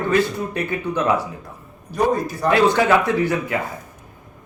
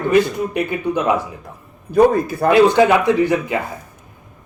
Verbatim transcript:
Wish to take it to the राजनेता, जो भी किसान, उसका जानते रीजन क्या है?